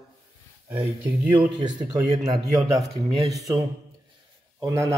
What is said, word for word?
tych diod. Jest tylko jedna dioda w tym miejscu. Ona na